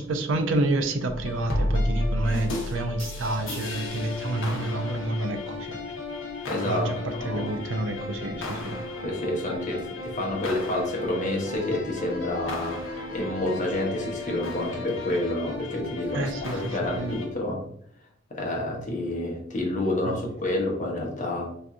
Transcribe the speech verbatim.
Spesso anche alle università private poi ti dicono eh, ti troviamo in stage, ti mettiamo in lavoro, non è così. Esatto. La maggior parte delle volte non è così. Sì, sì. Sì, anche ti fanno quelle false promesse che ti sembra, e molta gente si iscrive un po' anche per quello, no? Perché ti dicono eh, sì, che sì. garantito, eh, ti, ti illudono su quello, poi in realtà